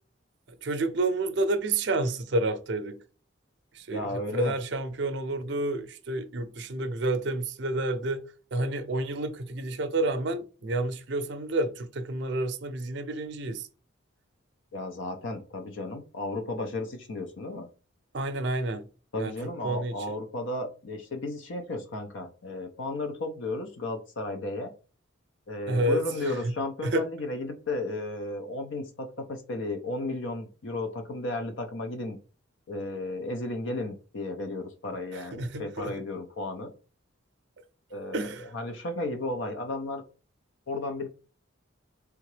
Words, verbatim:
Çocukluğumuzda da biz şanslı taraftaydık. İşte Ya Fener öyle. şampiyon olurdu, işte yurt dışında güzel temsil ederdi. Yani on yıllık kötü gidişata rağmen yanlış biliyorsam da Türk takımları arasında biz yine birinciyiz. Ya zaten tabii canım. Avrupa başarısı için diyorsun değil mi? Aynen aynen. Tabii Yani canım. Türk puanı Av- için. Avrupa'da ya işte biz şey yapıyoruz kanka. E, puanları topluyoruz Galatasaray B'ye. E, buyurun Evet. diyoruz Şampiyonlar Ligi'ne gidip de e, on bin stat kapasiteli on milyon euro takım değerli takıma gidin e, ezilin gelin diye veriyoruz parayı yani. Şey parayı diyorum puanı. E, Hani şaka gibi olay. Adamlar oradan bir